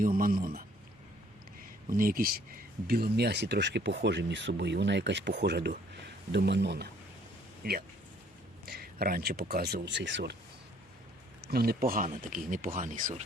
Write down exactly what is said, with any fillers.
Манона. Вони якісь в білому м'ясі трошки похожі між собою. Вона якась похожа до, до Манона. Я раніше показував цей сорт. Ну, непогано такий, непоганий сорт.